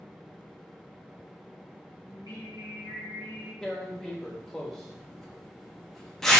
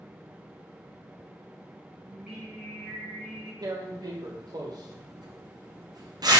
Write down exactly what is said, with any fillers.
Karen paper, close.